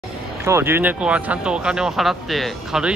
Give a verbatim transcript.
そう、龍猫はちゃんとお金を払って軽い